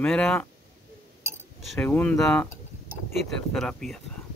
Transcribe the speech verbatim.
Primera, segunda y tercera pieza.